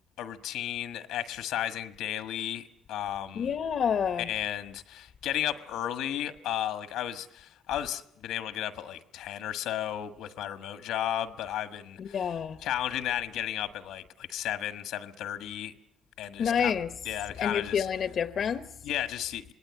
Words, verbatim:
a routine, exercising daily, um, Yeah. and getting up early. Uh, like I was, I was been able to get up at like ten or so with my remote job, but I've been Yeah. challenging that and getting up at like like seven, seven thirty, and just kind of, Nice. yeah, And kind you're of just feeling a difference? yeah, just